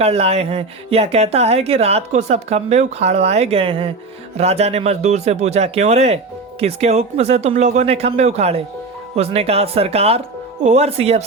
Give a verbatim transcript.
कर लाए हैं। यह कहता है कि रात को सब खंबे उखाड़वाए गए हैं। राजा ने मजदूर से पूछा, क्यों रे, किसके हुक्म से तुम लोगों ने खंबे उखाड़े? उसने कहा, सरकार, ओवरसीयर